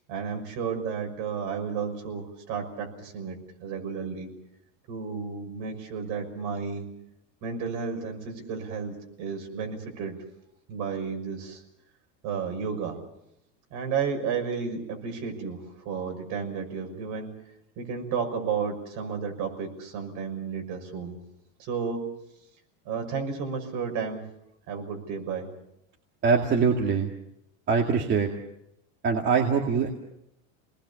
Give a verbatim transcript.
and I'm sure that uh, I will also start practicing it regularly to make sure that my mental health and physical health is benefited by this uh, yoga. And I, I really appreciate you for the time that you have given. We can talk about some other topics sometime later soon. So, uh, thank you so much for your time. Have a good day. Bye. Absolutely. I appreciate. And I hope you